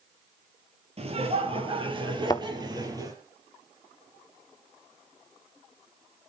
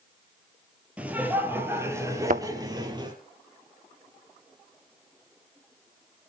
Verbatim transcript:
(no speech)